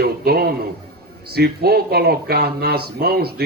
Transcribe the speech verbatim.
Eu dono, se for colocar nas mãos de